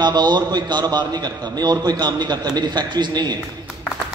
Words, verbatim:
अब और कोई कारोबार नहीं करता, मैं और कोई काम नहीं करता, मेरी फैक्ट्रीज नहीं है।